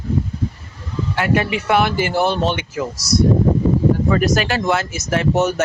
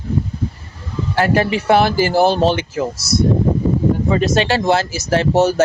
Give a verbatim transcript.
and can be found in all molecules. And for the second one is dipole